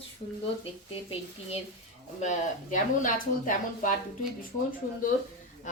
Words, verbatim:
সুন্দর দেখতে, পেন্টিং এর যেমন আঁচল তেমন পাট দুটোই ভীষণ সুন্দর।